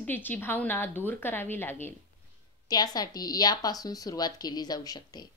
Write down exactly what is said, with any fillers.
तिची भावना दूर करावी लागेल. त्यासाठी यापासून सुरुवात केली जाऊ शकते.